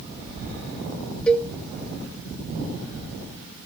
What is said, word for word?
(no speech)